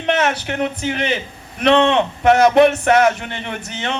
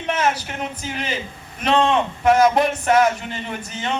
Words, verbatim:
L'image que nous tirons, non, parabole ça, je ne dis pas.